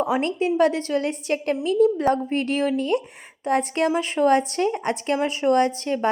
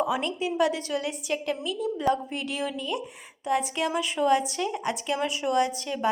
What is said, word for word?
অনেক দিন বাদে চলে এসেছি একটা মিনি ব্লগ ভিডিও নিয়ে। তো আজকে আমার শো আছে আজকে আমার শো আছে